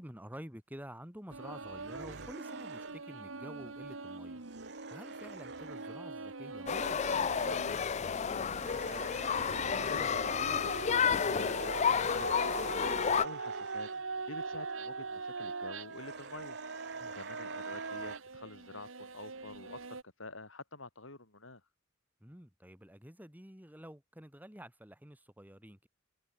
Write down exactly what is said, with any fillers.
من قرايبي كده عنده مزرعة صغيرة وكل سنة بيشتكي من الجو وقلة المية، فهل فعلا كده الزراعة الذكية ممكن تساعد في تقليل الاحتياج للمية زراعة الحساسات دي بتساعد في مواجهة مشاكل الجو وقلة المية. كمان الأدوات ديت بتخلي الزراعة تكون أوفر وأكثر كفاءة حتى مع تغير المناخ. امم طيب الأجهزة دي لو كانت غالية على الفلاحين الصغيرين كده